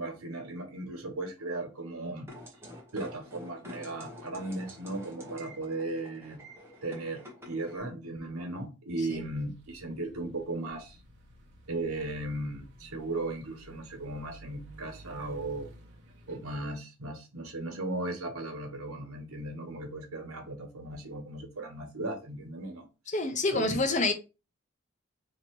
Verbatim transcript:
Al final incluso puedes crear como plataformas mega grandes, ¿no? Como para poder tener tierra, entiéndeme, ¿no? Y, sí. y sentirte un poco más eh, seguro, incluso, no sé, como más en casa o, o más, más, no sé, no sé cómo es la palabra, pero bueno, me entiendes, ¿no? Como que puedes crear mega plataformas así como, como si fueran una ciudad, entiéndeme, ¿no? Sí, sí, como si fuese una